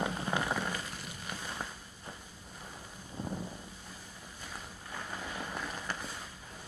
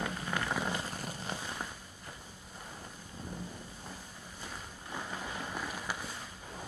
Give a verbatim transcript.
(no speech)